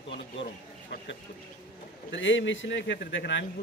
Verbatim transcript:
অনেক গরম শর্টকাট করি। তো এই মেশিনের ক্ষেত্রে দেখেন আমি